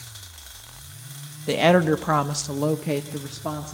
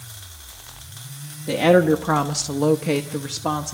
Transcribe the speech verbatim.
The editor promised to locate the responsible